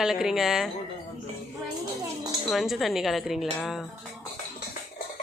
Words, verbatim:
கலக்குறீங்க? மஞ்சள் தண்ணி கலக்குறீங்களா?